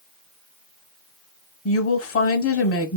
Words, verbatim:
You will find it a magnificent